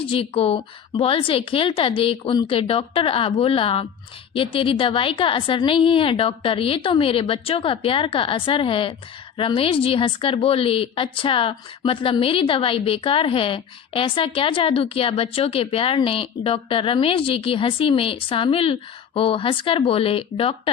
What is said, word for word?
जी को बॉल से खेलता देख उनके डॉक्टर आ बोला, ये तेरी दवाई का असर नहीं है डॉक्टर, ये तो मेरे बच्चों का प्यार का असर है। रमेश जी हंसकर बोले, अच्छा मतलब मेरी दवाई बेकार है? ऐसा क्या जादू किया बच्चों के प्यार ने? डॉक्टर रमेश जी की हंसी में शामिल हो हंसकर बोले, डॉक्टर